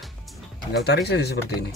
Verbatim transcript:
tinggal tarik saja seperti ini.